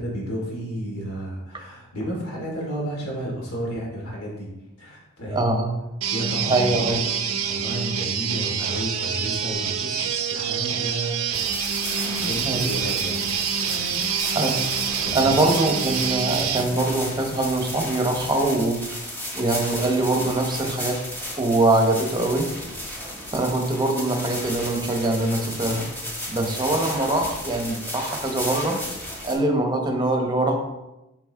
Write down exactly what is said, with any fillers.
ده بيبيعوا فيه آآ بيبيعوا فيه حاجات اللي هو بقى شبه الآثار يعني والحاجات دي، فاهم؟ آه. فيها طبعًا أيوه، أيوه. مطاعم جميلة وقهاوي كويسة وبُص حاجة أيوه. أنا أنا برضه من كان برضه كذا حد من صحابي راحها و ويعني وقال لي برضه نفس الحاجات وعجبته أوي، فأنا كنت برضه من الحاجات اللي أنا مشجّع إن أنا أسافرها، بس هو لمّا راح يعني راحها كذا مرّة، قال لي المرّات إن هو اللي هو راح